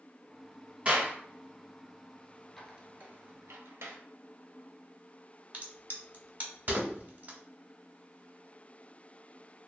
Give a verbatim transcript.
(no speech)